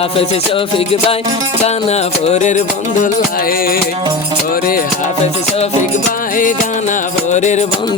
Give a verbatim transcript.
হাফেজ শফিক ভাই গানাফরের বন্ধু লাই, ওরে হাফেজ শফিক ভাই গানাফরের বন্ধু।